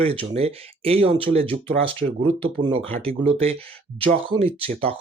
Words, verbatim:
প্রয়োজনে এই অঞ্চলে যুক্তরাষ্ট্রের গুরুত্বপূর্ণ ঘাঁটিগুলোতে যখন ইচ্ছে তখন